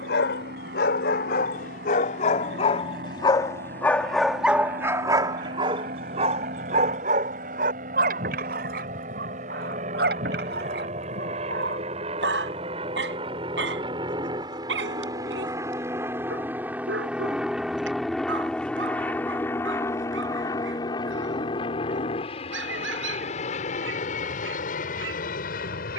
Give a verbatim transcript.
(no speech)